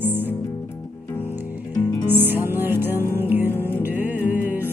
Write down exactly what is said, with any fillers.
Sanırdım gündüz